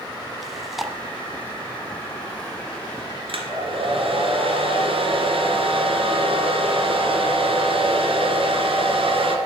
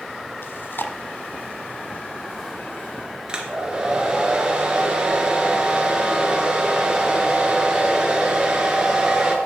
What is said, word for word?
(no speech)